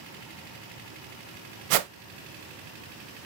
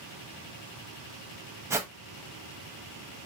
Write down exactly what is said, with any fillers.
(no speech)